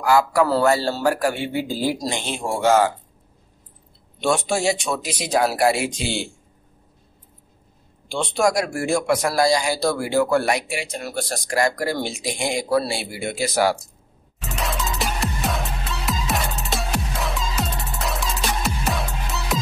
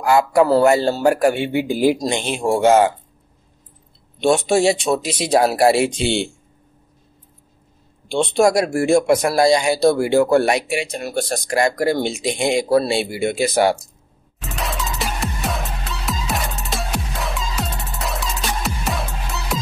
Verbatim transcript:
आपका mobile number कभी भी डिलीट नहीं होगा। दोस्तों यह छोटी सी जानकारी थी। दोस्तों अगर वीडियो पसंद आया है तो वीडियो को लाइक करें, चैनल को सब्सक्राइब करें। मिलते हैं एक और नई वीडियो के साथ।